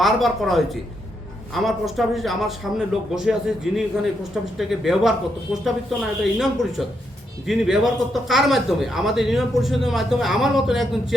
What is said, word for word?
বারবার করা হয়েছে। আমার পোস্ট অফিস, আমার সামনে লোক বসে আছে যিনি এখানে পোস্ট অফিসটাকে ব্যবহার করতো, পোস্ট অফিস তো না, এটা ইউনিয়ন পরিষদ, যিনি ব্যবহার করতো কার মাধ্যমে? আমাদের ইউনিয়ন পরিষদের মাধ্যমে। আমার মতন একজন